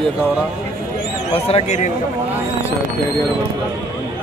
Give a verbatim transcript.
ये था बसरा कैरियर का। अच्छा कैरियर बसरा।